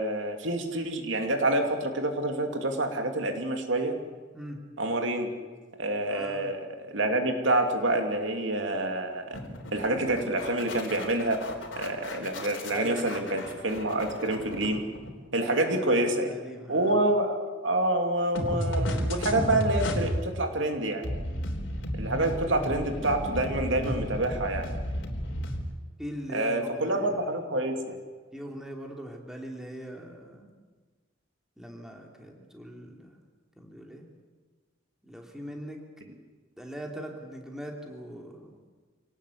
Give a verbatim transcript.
في هيستوري يعني، جت عليا فتره كده، الفتره اللي فاتت كنت بسمع الحاجات القديمه شويه، امم قمرين، اه آه الاغاني بتاعته بقى اللي هي آه، الحاجات اللي كانت في الافلام اللي كان بيعملها، آه الأغ- الاغاني مثلا اللي كانت في فيلم ايس كريم في جليم، الحاجات دي كويسه يعني. القديمه و اه اه و... و... والحاجات بقى اللي هي بت- بتطلع ترند يعني، الحاجات اللي بتطلع ترند بتاعته دايما دايما متابعها يعني. في اللي هي آه فكلها برضه حاجات كويسه يعني. في اغنيه برضه بحبها لي اللي هي لما كانت بتقول، كان بيقول ايه، لو في منك، اللي هي تلات نجمات و...